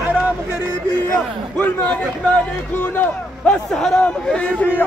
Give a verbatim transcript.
الصحراء مغربية والمالك مالكونا، الصحراء مغربية.